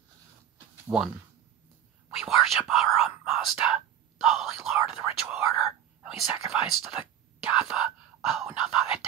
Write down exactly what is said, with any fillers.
one. We worship Ahura Mazda, the Holy Lord of the Ritual Order, and we sacrifice to the Gatha Ahunava